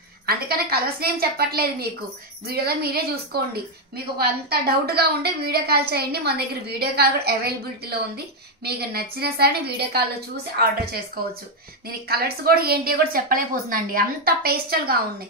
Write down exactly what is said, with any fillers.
అందుకనే colours name చెప్పట్లేదు మీకు, వీడియోలో మీరే చూసుకోండి. మీకు అంత డౌట్గా ఉంటే వీడియో కాల్ చేయండి, మన దగ్గర వీడియో కాల్ కూడా అవైలబిలిటీలో ఉంది. మీకు నచ్చిన సరే వీడియో కాల్లో చూసి ఆర్డర్ చేసుకోవచ్చు. దీనికి కలర్స్ కూడా ఏంటి కూడా చెప్పలేకపోతుందండి, అంత పేస్టల్గా ఉన్నాయి.